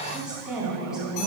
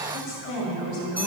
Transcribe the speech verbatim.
Instead, there's a